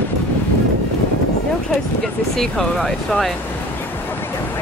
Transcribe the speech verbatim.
See how close we get to this seagull, right? It's flying.